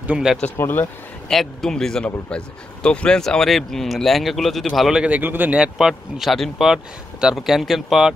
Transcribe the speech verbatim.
একদম লেটেস্ট মডেলের, একদম রিজনেবল প্রাইসে। তো ফ্রেন্ডস, আমার এই লেহেঙ্গাগুলো যদি ভালো লাগে, এগুলো কিন্তু নেট পার্ট, শার্টিন পার্ট, তারপর ক্যান ক্যান পার্ট,